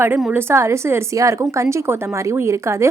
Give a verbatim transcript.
சாப்பாடு முழுசாக அரிசி அரிசியாக இருக்கும், கஞ்சி கோத்த மாதிரியும் இருக்காது.